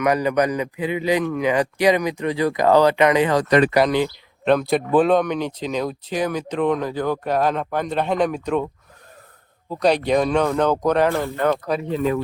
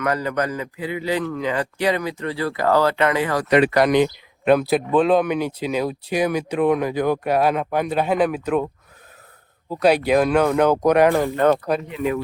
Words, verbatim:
માલને બાલને ફેરવી લઈને અત્યારે મિત્રો જો કે આવા ટાણે હાવ તડકાની રમચટ બોલવા મીની છે ને એવું છે મિત્રો ને જો કે આના પાંદડા હે ને મિત્રો ઉકાઈ ગયા નવ નવ કોરાણો નવ ખરીએ ને એવું